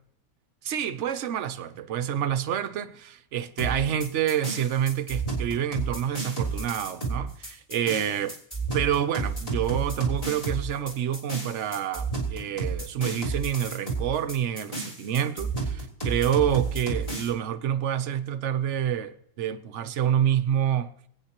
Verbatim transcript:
Sí, puede ser mala suerte, puede ser mala suerte. Este, hay gente ciertamente que, que vive en entornos desafortunados, ¿no? Eh, pero bueno, yo tampoco creo que eso sea motivo como para eh, sumergirse ni en el rencor ni en el resentimiento. Creo que lo mejor que uno puede hacer es tratar de, de empujarse a uno mismo